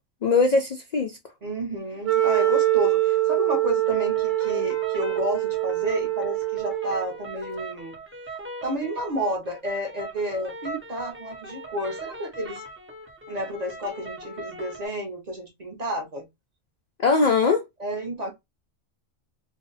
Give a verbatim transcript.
O meu exercício físico. Uhum. Ah, é gostoso. Sabe uma coisa também que que que eu gosto de fazer e parece que já tá tá meio tá meio na moda, é é de pintar com lápis de cor. Você lembra aqueles na época da escola que a gente tinha aqueles desenho que a gente pintava? Aham. É, então